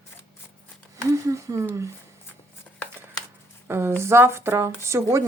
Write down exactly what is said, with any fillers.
Завтра, сьогодні